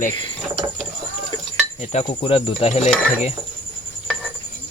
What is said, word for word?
এটা কুকুরের দুটা হেলে থাকে